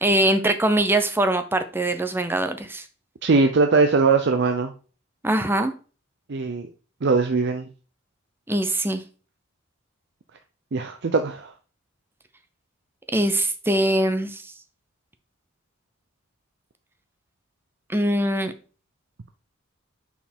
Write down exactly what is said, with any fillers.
eh, entre comillas, forma parte de los Vengadores. Sí, trata de salvar a su hermano Ajá, y lo desviven. y sí. Ya, te toca. Este, mm,